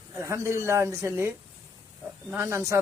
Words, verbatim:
அல்ஹம்துலில்லாஹ் என்று சொல்லி நான் அன்சார்